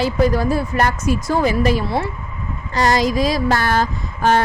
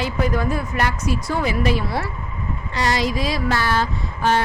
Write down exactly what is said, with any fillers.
இப்போ இது வந்து ஃப்ளாக்ஸ் சீட்ஸும் வெந்தயமும் இது